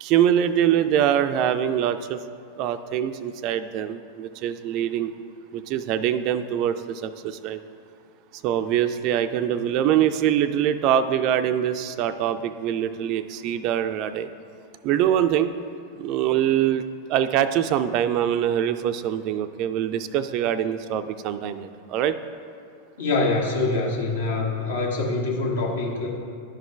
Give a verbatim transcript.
Cumulatively, they are having lots of uh, things inside them, which is leading, which is heading them towards the success, right? So obviously, I kind of will. I mean, if we literally talk regarding this uh, topic, we'll literally exceed our uh, day. We'll do one thing. We'll, I'll catch you sometime. I'm in a hurry for something. Okay, we'll discuss regarding this topic sometime later. All right. Yeah, yeah, sure, Yasin. Uh, uh, it's a beautiful topic.